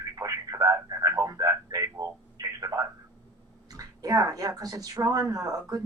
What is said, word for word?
to be pushing for that, and I hope that they will change their minds. Yeah, yeah, because it's drawing a, a good